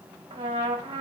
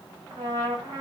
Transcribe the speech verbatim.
(no speech)